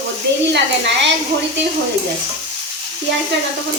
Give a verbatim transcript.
ও দেরি লাগে না, এক ঘড়িতেই হয়ে যায়। পেঁয়াজটা যতক্ষণ